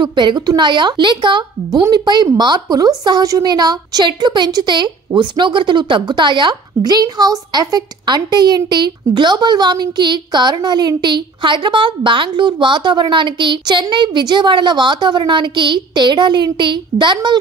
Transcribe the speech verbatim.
పెరుగుతున్నాయా లేక భూమిపై మార్పులు సహజమేనా? చెట్లు పెంచితే ఉష్ణోగ్రతలు తగ్గుతాయా? గ్రీన్ హౌస్ ఎఫెక్ట్ అంటే ఏంటి? గ్లోబల్ వార్మింగ్ కి కారణాలేంటి? హైదరాబాద్, బెంగళూరు వాతావరణానికి చెన్నై, విజయవాడల వాతావరణానికి తేడాలేంటి? థర్మల్